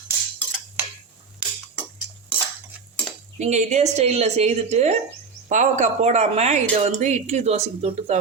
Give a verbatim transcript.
நீங்கள் இதே ஸ்டைலில் செய்துட்டு பாவக்காய் போடாமல் இதை வந்து இட்லி தோசைக்கு தொட்டு